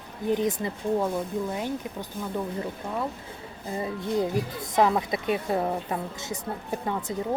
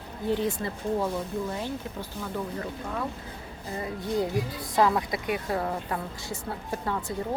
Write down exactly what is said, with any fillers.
Є різне поло, біленьке, просто на довгий рукав. Є від самих таких там п'ятнадцять років.